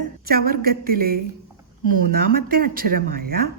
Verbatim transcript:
ചവർഗത്തിലെ മൂന്നാമത്തെ അക്ഷരമായ